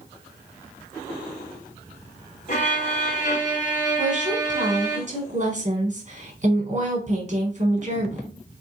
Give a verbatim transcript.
For a short time, he took lessons in oil painting from a German.